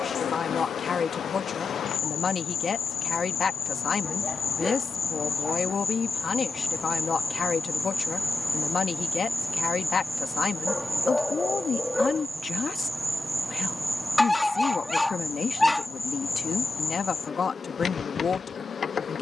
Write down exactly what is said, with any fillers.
So I'm not carried to the butcher, and the money he gets carried back to Simon. This poor boy will be punished if I am not carried to the butcher, and the money he gets carried back to Simon. Of all the unjust... Well, you see what recriminations it would lead to. Never forgot to bring me water.